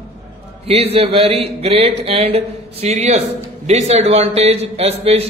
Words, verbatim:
He is a very great and serious disadvantage, especially